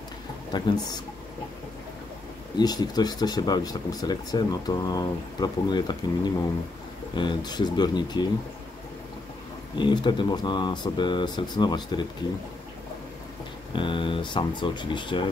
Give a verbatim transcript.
Tak więc jeśli ktoś chce się bawić taką selekcję, no to proponuję takie minimum trzy zbiorniki i wtedy można sobie selekcjonować te rybki, samce oczywiście,